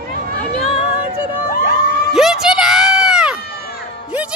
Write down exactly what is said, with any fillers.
안녕, 유진아! 유진아! 유진!